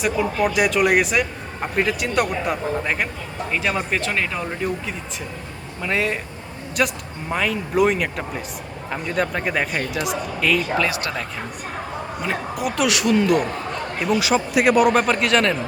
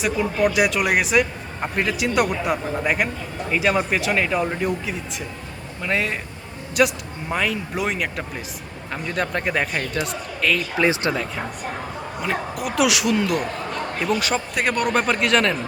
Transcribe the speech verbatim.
কোন পর্যায়ে চলে গেছে আপনি এটা চিন্তা করতে পারবেন না। দেখেন এই যে আমার পেছনে এটা অলরেডি উকি দিচ্ছে, মানে জাস্ট মাইন্ড ব্লোয়িং একটা প্লেস। আমি যদি আপনাকে দেখাই জাস্ট এই প্লেসটা দেখেন, মানে কত সুন্দর। এবং সব থেকে বড় ব্যাপার কি জানেন,